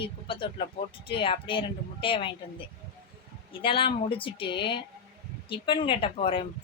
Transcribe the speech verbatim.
குப்பை தொட்டில் போட்டுட்டு அப்படியே ரெண்டு முட்டையை வாங்கிட்டு வந்தேன். இதெல்லாம் முடிச்சுட்டு டிஃபன் கட்ட போகிறேன்.